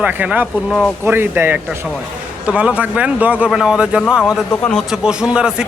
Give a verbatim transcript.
রাখে না, পূর্ণ করেই দেয় একটা সময়। তো ভালো থাকবেন, দোয়া করবেন আমাদের জন্য। আমাদের দোকান হচ্ছে বসুন্ধরা সিটি